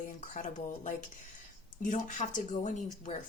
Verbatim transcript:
incredible. Like, you don't have to go anywhere